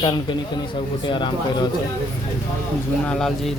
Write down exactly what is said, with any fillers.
कारण कनी कनी सब गोटे आराम कर रहे जूना लाल जी